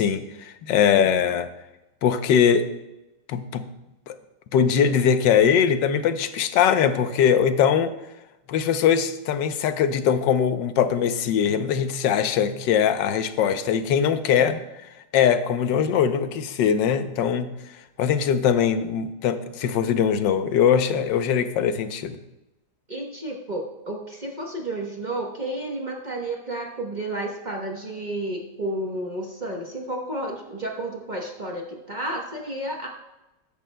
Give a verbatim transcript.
Sim. É, porque p- p- podia dizer que é ele também para despistar, né? Porque, ou então, porque as pessoas também se acreditam como um próprio Messias. Muita gente se acha que é a resposta. E quem não quer é, como o Jon Snow, ele nunca quis ser, né? Então, faz sentido também tam- se fosse o Jon Snow. Eu achei, eu acharia que faria sentido. E tipo, o que se fosse o Jon Snow, quem ele mataria pra cobrir lá a espada de com o sangue? Se for co- de acordo com a história que tá, seria